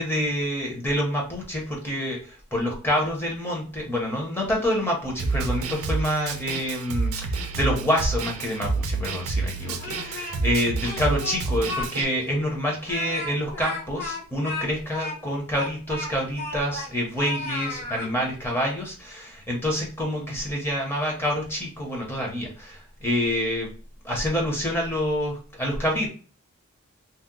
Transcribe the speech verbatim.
de, de los mapuches, porque por los cabros del monte, bueno, no, no tanto de los mapuches, perdón, esto fue más eh, de los guasos más que de mapuches, perdón si me equivoqué, eh, del cabro chico, porque es normal que en los campos uno crezca con cabritos, cabritas, eh, bueyes, animales, caballos, entonces como que se les llamaba cabros chicos, bueno, todavía, eh, haciendo alusión a los, a los cabritos.